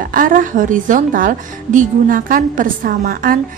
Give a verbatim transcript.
Arah horizontal digunakan persamaan